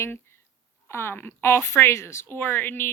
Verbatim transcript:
um, all phrases, or it needs